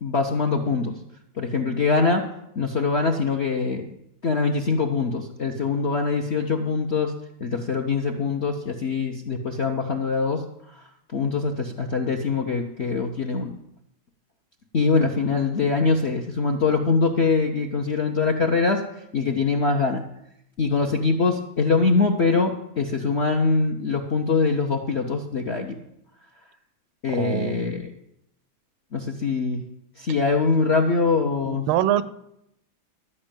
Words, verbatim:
va sumando puntos. Por ejemplo, el que gana, no solo gana, sino que gana veinticinco puntos. El segundo gana dieciocho puntos, el tercero quince puntos, y así después se van bajando de a dos puntos hasta, hasta el décimo que, que obtiene uno. Y bueno, al final de año se, se suman todos los puntos que, que consiguieron en todas las carreras, y el que tiene más gana. Y con los equipos es lo mismo, pero eh, se suman los puntos de los dos pilotos de cada equipo. Eh, no sé si, si hay algo muy rápido. No, no.